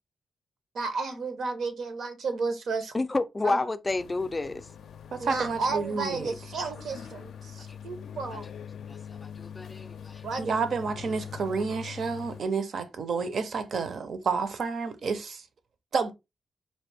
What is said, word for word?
Not everybody get Lunchables for school. Why would they do this? What type of Not Lunchable you everybody get? gets sandwiches from school. Y'all been watching this Korean show, and it's like lawyer. It's like a law firm. It's the